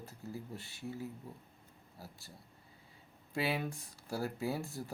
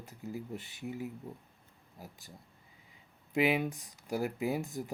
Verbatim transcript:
থেকে লিখবো সি লিখবো। আচ্ছা পেন্স, তাহলে পেন্স